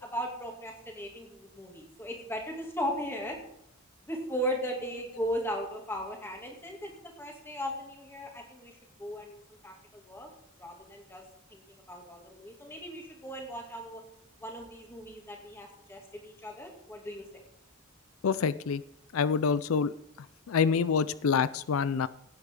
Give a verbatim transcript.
about procrastinating movies. So it's better to stop here before the day goes out of our hand. And since it's the first day of the new year, I think we should go and do some practical work rather than just thinking about all the movies. So maybe we should go and watch our one of these movies that we have suggested each other. What do you say? Perfectly. I would also, I may watch Black Swan now.